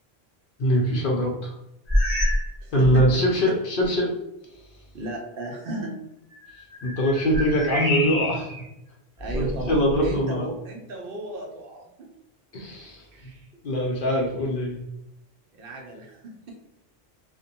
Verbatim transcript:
اللي في شجرته. الشبشب الشبشب. لا. انت لو شلت رجلك عنه يقع. ايوه يلا طبعا، ضربته انت و... بنار. انت وهو هتقعوا. لا مش عارف، قول لي. العجله.